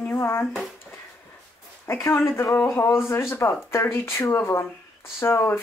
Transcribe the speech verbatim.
continue on. I counted the little holes. There's about thirty-two of them. So if